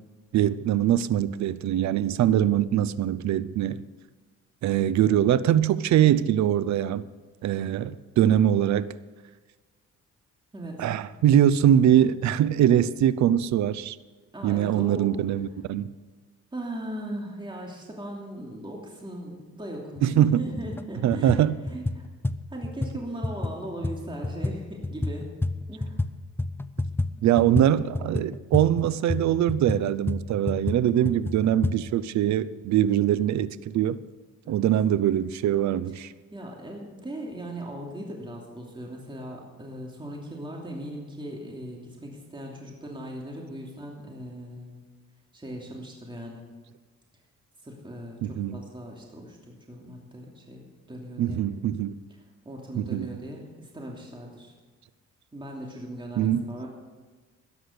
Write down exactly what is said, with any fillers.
Vietnam'ı nasıl manipüle ettiğini, yani insanları man- nasıl manipüle ettiğini e, görüyorlar. Tabii çok şeye etkili orada ya, e, dönemi olarak. Evet. Biliyorsun bir L S D konusu var. Aa, Yine evet onların o. döneminden. Ah, ya işte ben o kısımda yokum. Hani keşke bunlar olmadan da olabilse her şey gibi. Ya onlar e, olmasaydı olurdu herhalde muhtemelen. Yine dediğim gibi dönem birçok şeyi birbirlerini etkiliyor. O dönemde böyle bir şey varmış. Ya evet, ve yani algıyı da biraz bozuyor. Mesela e, sonraki yıllarda eminim ki e, gitmek isteyen çocukların aileleri bu yüzden e, şey yaşamıştır yani. Sırf e, Hı çok hı. fazla işte uyuşturucu madde şey Hı dönüyor diye, hı, hı hı, hı ortamı hı. dönüyor diye istememişlerdir. Ben de çocuğumu göndermek istemem.